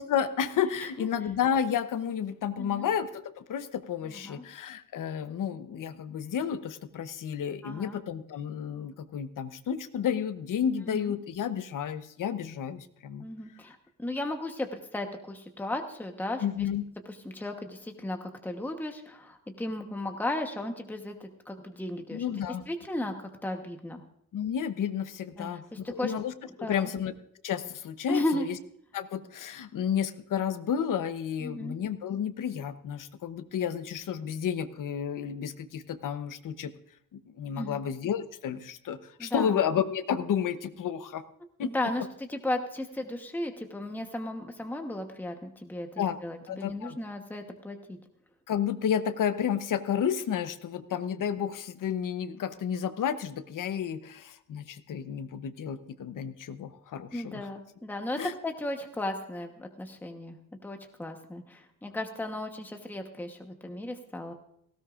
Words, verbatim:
Просто иногда я кому-нибудь там Мгм. помогаю, кто-то попросит о помощи, Так. э, ну, я как бы сделаю то, что просили, и мне Ага. потом там какую-нибудь там штучку дают, деньги Мгм. дают, и я обижаюсь, я обижаюсь прямо. Мгм. Ну, я могу себе представить такую ситуацию, да, что если ты, Мгм. допустим, человека действительно как-то любишь, и ты ему помогаешь, а он тебе за это как бы деньги даёшь. Ну Это да. действительно как-то обидно. Ну, мне обидно Да. всегда. То есть Ну, ты не хочешь могу сказать, что да. прям со мной как-то часто случается, но если так вот м, несколько раз было, и Мгм. мне было неприятно, что как будто я, значит, что ж без денег, э, или без каких-то там штучек не могла Мгм. бы сделать, что ли? Что что вы Да. обо мне так думаете плохо? Да, ну что ты типа от чистой души, типа мне самом самой было приятно тебе это Да, сделать, тебе не да-да-да. нужно за это платить. Как будто я такая прям вся корыстная, что вот там, не дай бог, если ты мне не как-то не заплатишь, дак я и, значит, и не буду делать никогда ничего хорошего. Да, да, но это, кстати, очень классное отношение. Это очень классное. Мне кажется, оно очень щас редко еще в этом мире стало.